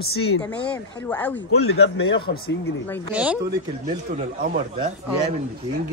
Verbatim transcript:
خمسين. تمام حلو قوي. كل ده ب مية وخمسين جنيه. تونيك الميلتون القمر ده بيعمل ميتين جنيه.